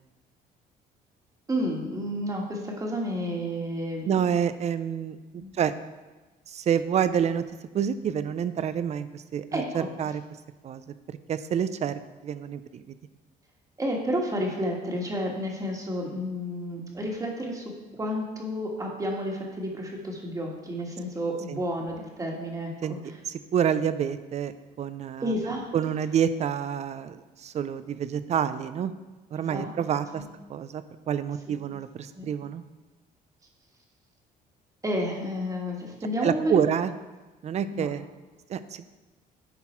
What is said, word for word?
Mh, mhmm, no, questa cosa mi No, è ehm, cioè se vuoi delle notizie positive non entrare mai in questi a ecco. cercare queste cose, perché se le cerchi ti vengono i brividi. Eh, però fa riflettere, cioè nel senso, mhmm, riflettere su quanto abbiamo le fette di prosciutto sugli occhi, nel Sì, senso buono del senti termine, ecco. senti, si cura il diabete con con Esatto, una dieta solo di vegetali, no, ormai è esatto, provata 'sta esatto. cosa, per quale Sì, motivo non sì, lo sì. prescrivono? Eh, ehm, s Cioè è stendiamo la un velo cura, eh, non è no. che s eh, si